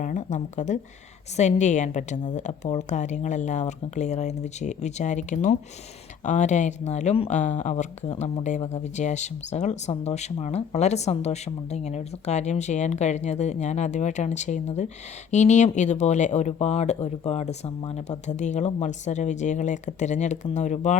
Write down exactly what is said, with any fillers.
ആണ് നമുക്കത് സെൻഡ് ചെയ്യാൻ പറ്റുന്നത്. അപ്പോൾ കാര്യങ്ങളെല്ലാവർക്കും ക്ലിയറായി എന്ന് വിചാ വിചാരിക്കുന്നു ആരായിരുന്നാലും അവർക്ക് നമ്മുടെ വക വിജയാശംസകൾ. സന്തോഷമാണ്, വളരെ സന്തോഷമുണ്ട് ഇങ്ങനെ ഒരു കാര്യം ചെയ്യാൻ കഴിഞ്ഞത്. ഞാൻ ആദ്യമായിട്ടാണ് ചെയ്യുന്നത്. ഇനിയും ഇതുപോലെ ഒരുപാട് ഒരുപാട് സമ്മാന പദ്ധതികളും മത്സര വിജയികളെയൊക്കെ തിരഞ്ഞെടുക്കുന്ന ഒരുപാട്